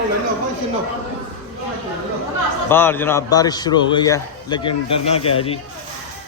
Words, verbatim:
बाहर जनाब बारिश शुरू हो गई है, लेकिन डरना क्या है जी,